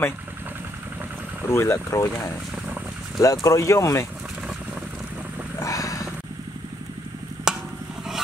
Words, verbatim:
mày rồi là cối nha là cối yum mày